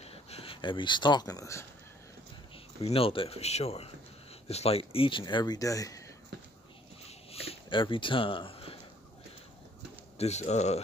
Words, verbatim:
and be stalking us. We know that for sure. It's like each and every day, every time this uh